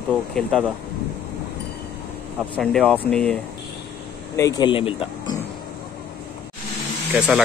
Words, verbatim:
तो खेलता था, अब संडे ऑफ नहीं है, नहीं खेलने मिलता। कैसा लगा?